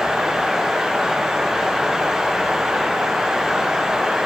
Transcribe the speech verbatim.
(no speech)